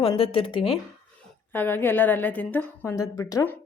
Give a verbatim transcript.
ಒಂದೊತ್ತಿರ್ತೀವಿ. ಹಾಗಾಗಿ ಎಲ್ಲರೂ ಅಲ್ಲೇ ತಿಂದು ಒಂದೊತ್ತು ಬಿಟ್ಟರು.